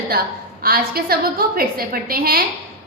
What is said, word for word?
आज के सबक को फिर से पढ़ते हैं।